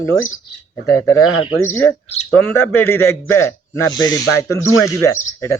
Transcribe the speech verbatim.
লই এটা এটা হার করে দিয়ে তোমরা বেড়ি রাখবে না বেড়ি বাই তুমি ধুয়ে দিবে এটা